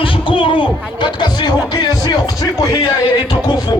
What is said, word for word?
Shukuru katika siku hii, siku hii ya tukufu.